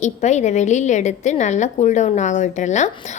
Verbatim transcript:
இப்போ இதை வெளியில் எடுத்து நல்லா கூல் டவுன் ஆக விட்டுறலாம்.